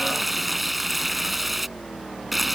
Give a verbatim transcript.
(no speech)